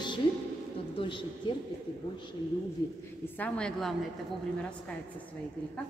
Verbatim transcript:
грешит, тот дольше терпит и больше любит. И самое главное, это вовремя раскаяться в своих грехах